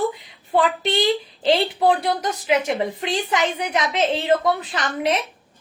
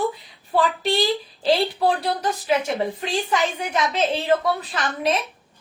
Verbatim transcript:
forty eight পর্যন্ত stretchable, free সাইজে যাবে এইরকম সামনে